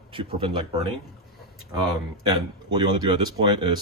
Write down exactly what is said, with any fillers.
to prevent like burning. Um, and what you want to do at this point is